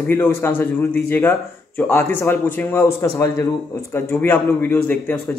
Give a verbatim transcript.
सभी लोग इसका आंसर जरूर दीजिएगा। जो आखिरी सवाल पूछूंगा उसका सवाल जरूर, उसका जो भी आप लोग वीडियोस देखते हैं उसका